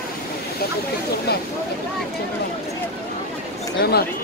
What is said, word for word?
Emma.